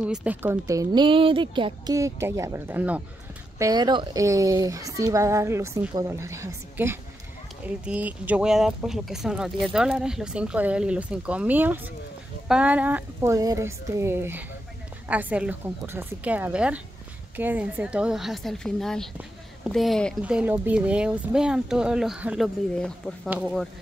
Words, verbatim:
Tuviste contenido y que aquí, que allá, ¿verdad? No. Pero eh, sí va a dar los cinco dólares. Así que el di yo voy a dar pues lo que son los diez dólares, los cinco de él y los cinco míos, para poder este hacer los concursos. Así que a ver, quédense todos hasta el final de, de los videos. Vean todos los, los videos, por favor.